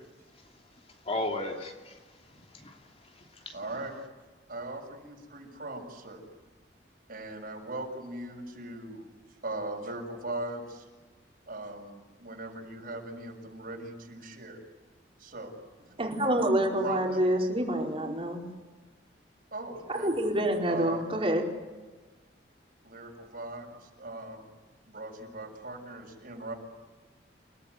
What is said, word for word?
Always. All right. I offer you three crumbs, sir. And I welcome you to uh, Lyrical Vibes um, whenever you have any of them ready to share. So. And how long Lyrical Vibes is? We might not know. Oh. I think he's been in there though. Go ahead. Lyrical Vibes, um, brought to you by partners in rock.